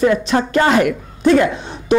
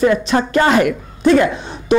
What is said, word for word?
से अच्छा क्या है, ठीक है। तो